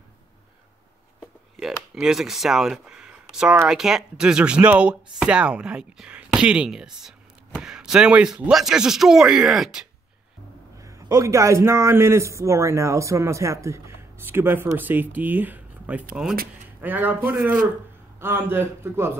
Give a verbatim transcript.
Yeah, music sound. Sorry, I can't. There's, there's no sound. I kidding is. So, anyways, let's get destroy it. Okay, guys, now I'm in his floor right now, so I must have to scoot back for safety for my phone, and I gotta put another um the the gloves on.